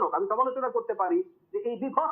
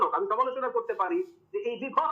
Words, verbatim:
আমি সমালোচনা করতে পারি যে এই বিভক্ত